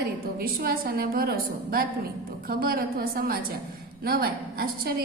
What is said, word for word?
તો વિશ્વાસ અને ભરોસો, બાતમી તો ખબર અથવા સમાચાર, નવાઈ આશ્ચર્ય